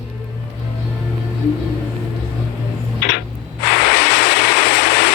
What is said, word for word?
(no speech)